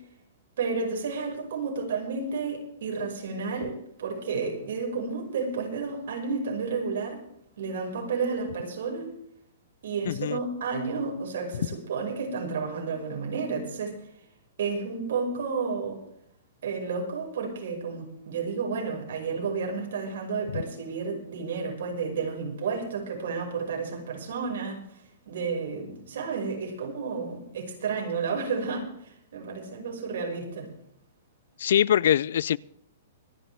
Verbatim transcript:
Pero entonces es algo como totalmente irracional, porque yo digo, ¿cómo después de dos años estando irregular le dan papeles a las personas? Y esos Ujú. dos años, o sea, se supone que están trabajando de alguna manera. Entonces, es un poco eh, loco porque como yo digo, bueno, ahí el gobierno está dejando de percibir dinero, pues, de, de los impuestos que pueden aportar esas personas, de, ¿sabes? Es como extraño, la verdad. Me parece algo surrealista. Sí, porque es,